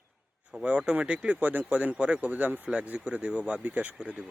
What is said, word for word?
সবাই অটোমেটিকলি কদিন কদিন পরে কবে যে আমি ফ্ল্যাক্সি করে দেবো বা বিকাশ করে দেবো।